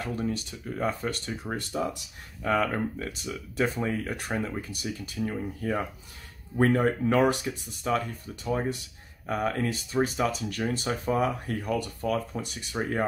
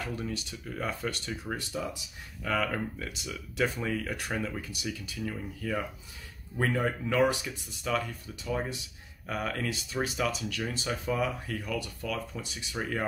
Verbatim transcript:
in his two, uh, first two career starts, uh, and it's a, definitely a trend that we can see continuing here. We know Norris gets the start here for the Tigers. Uh, in his three starts in June so far, he holds a five point six three E R A.